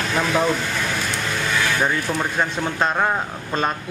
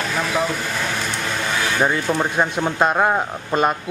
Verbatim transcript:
enam tahun. Dari pemeriksaan sementara pelaku